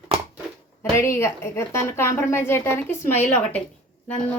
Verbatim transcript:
రెడీగా. ఇక తను కాంప్రమైజ్ చేయడానికి స్మైల్ ఒకటి. నన్ను